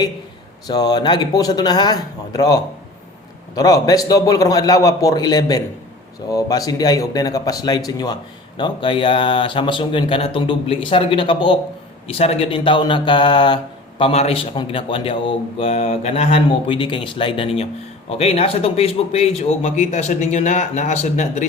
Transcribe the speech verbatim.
So nagi-post ato na ha. Oh, draw. Toro, best double karong adlaw four eleven. So basin di ay og na nakapaslide sa inyo ha. No? Kaya sa masungyon kana tong doble, isa ra gyud nakabuok. Isa ra gyud in taon naka pamaris akong ginakuan dia og uh, ganahan mo pwede kay slide na ninyo. Okay, nasa tong Facebook page og makita sad ninyo na naasad na diri